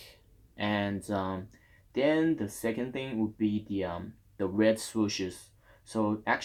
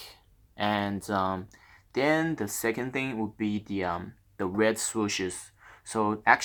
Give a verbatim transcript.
And um, then the second thing would be the um, the red swooshes. So actually